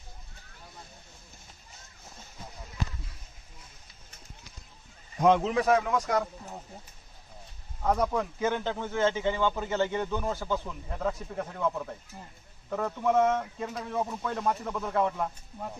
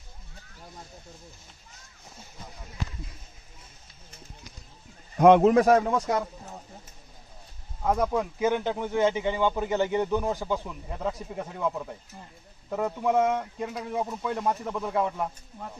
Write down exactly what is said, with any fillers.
हा गुळमे साहेब नमस्कार. आज आपण केरन टेक्नॉलॉजी या ठिकाणी वापर केला गेले दोन वर्षापासून या द्राक्ष पिकासाठी वापरत आहे. तर तुम्हाला केरन टेक्नॉलॉजी वापरून पहिलं मातीचा बदल काय वाटला? माती